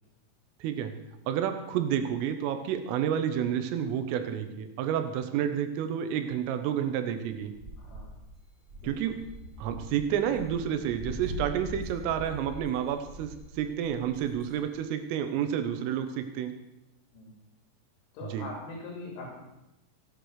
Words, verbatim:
ठीक है? अगर आप खुद देखोगे तो आपकी आने वाली जनरेशन वो क्या करेगी? अगर आप दस मिनट देखते हो तो एक घंटा, दो घंटा देखेगी। क्योंकि हम सीखते हैं ना एक-दूसरे से, जैसे स्टार्टिंग से ही चलता आ रहा है, हम अपने माँ-बाप से सीखते हैं, हमसे दूसरे बच्चे सीखते हैं, उनसे दूसरे लोग सीखते हैं। तो जी। आपने कभी आप